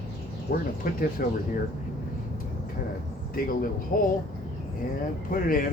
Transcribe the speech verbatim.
We're going to put this over here, kind of dig a little hole and put it in.